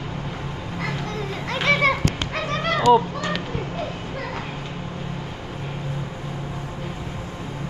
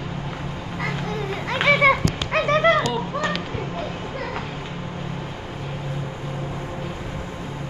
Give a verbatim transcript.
Oh.